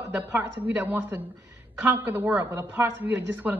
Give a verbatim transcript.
the parts of you that wants to conquer the world, or the parts of you that just want